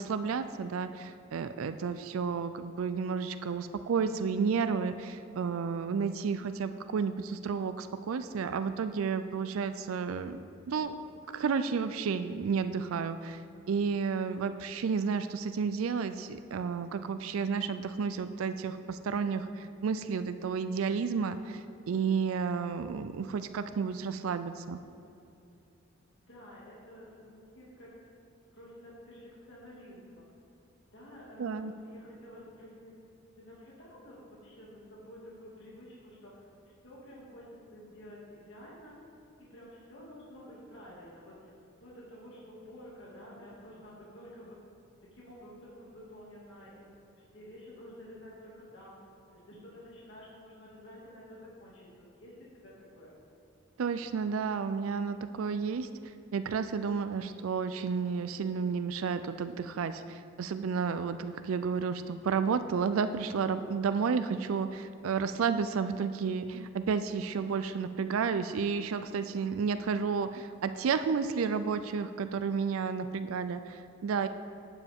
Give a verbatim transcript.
расслабляться, да, э, это все как бы немножечко успокоить свои нервы, э, найти хотя бы какой-нибудь островок спокойствия, а в итоге получается, ну, короче, я вообще не отдыхаю. И вообще не знаю, что с этим делать, э, как вообще, знаешь, отдохнуть от этих посторонних мыслей, вот этого идеализма и э, хоть как-нибудь расслабиться. Да, это звучит как просто перфекционализм. Да, э, Да. вот я хотела спросить, ты наблюдала вообще за собой такую привычку, что все прям хочется сделать идеально, и прям все должно быть правильно? Вот вплоть до того, что уборка, да, прям должна быть только вот таким образом быть выполнена, и все вещи просто лежать только там. Если ты что-то начинаешь, то нужно обязательно это закончить. Вот есть у тебя такое? Точно, да, у меня оно такое есть. И как раз я думаю, что очень сильно мне мешает вот отдыхать. Особенно, вот как я говорю, что поработала, да, пришла раб- домой, и хочу э, расслабиться, а в итоге опять еще больше напрягаюсь. И еще, кстати, не отхожу от тех мыслей рабочих, которые меня напрягали. Да,